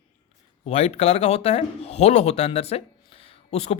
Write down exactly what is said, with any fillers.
white colour का होता है, होलो होता है अंदर से, उसको